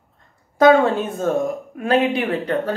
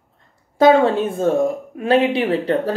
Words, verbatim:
Third one is uh, negative vector.